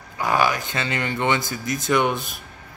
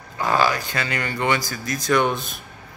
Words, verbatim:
Uh, I can't even go into details